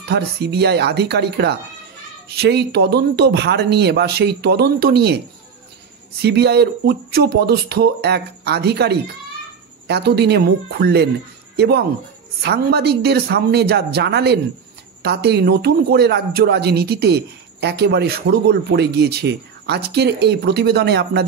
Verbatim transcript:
সংস্থার সিবিআই আধিকারিকরা সেই তদন্ত ভার নিয়ে বা সেই তদন্ত নিয়ে সিবিআইয়ের উচ্চ পদস্থ এক আধিকারিক এতদিনে মুখ খুললেন এবং সাংবাদিকদের সামনে যা জানালেন তাতেই নতুন করে রাজ্য রাজনীতিতে একেবারে শোরগোল পড়ে গিয়েছে। আজকের এই প্রতিবেদনে আপনাদের